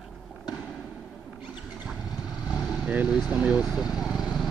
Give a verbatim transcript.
E aí, Luiz tá meio osso.